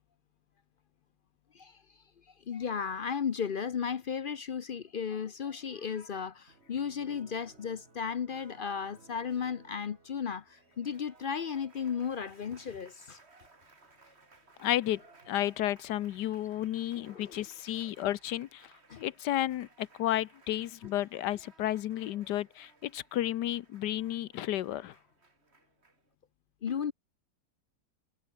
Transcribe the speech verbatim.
Yeah, I am jealous. My favorite sushi, uh, sushi is uh, usually just the standard uh, salmon and tuna. Did you try anything more adventurous? I did. I tried some uni, which is sea urchin. It's an acquired taste, but I surprisingly enjoyed its creamy, briny flavor.